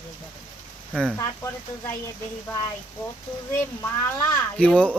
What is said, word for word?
হ্যাঁ তারপরে তো যাইয়ে দেখি ভাই কত যে মালা কি